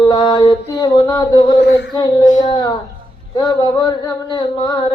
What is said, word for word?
আল্লাহ এতিম অনাথ হয়ে গেছে লইয়া কে বাবার সামনে মার